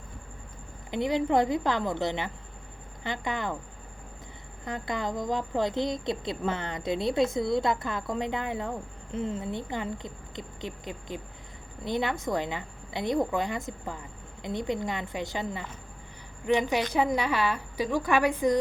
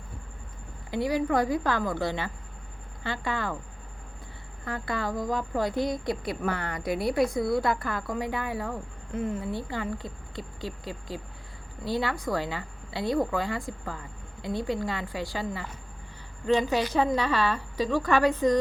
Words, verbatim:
อันนี้เป็นพลอยพี่ปาหมดเลยนะห้าเก้าห้าเก้าเพราะว่าพลอยที่เก็บเก็บมาเดี๋ยวนี้ไปซื้อราคาก็ไม่ได้แล้วอืมอันนี้งานเก็บเก็บเก็บเก็บเก็บนี้น้ำสวยนะอันนี้หกร้อยห้าสิบบาทอันนี้เป็นงานแฟชั่นนะเรือนแฟชั่นนะคะถึงลูกค้าไปซื้อ